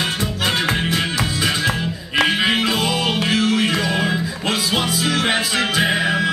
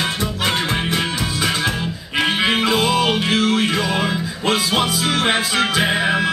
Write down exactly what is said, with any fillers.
nobody winning in them all. Even old New York was once New Amsterdam.